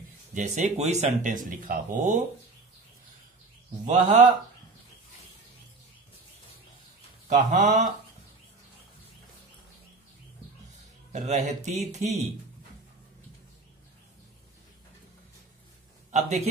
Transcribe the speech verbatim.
जैसे कोई सेंटेंस लिखा हो, वह कहां रहती थी। अब देखिए